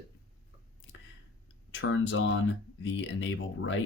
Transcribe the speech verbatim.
turns on the enable write